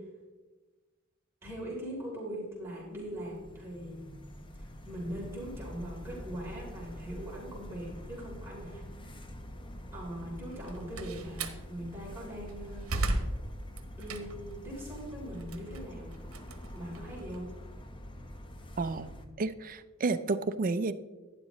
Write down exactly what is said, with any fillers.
Theo ý kiến của tôi là đi làm thì mình nên chú trọng vào kết quả và hiệu quả của công việc, chứ không phải là uh, chú trọng vào cái việc là người ta có đang uh, tiếp xúc với mình như thế nào. Mà có thấy gì không? Ờ, ý, ý là tôi cũng nghĩ vậy.